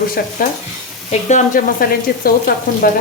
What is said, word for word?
शकता. एकदा आमच्या मसाल्यांची चव चाखून बघा.